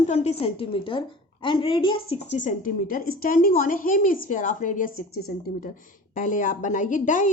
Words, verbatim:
twenty centimeter and radius sixty centimeter standing on a hemisphere of radius sixty centimeter. पहले आप बनाइए